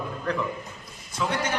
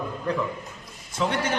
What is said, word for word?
দেখো ছবির দিকে